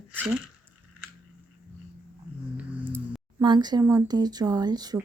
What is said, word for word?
মাংসের মধ্যে জল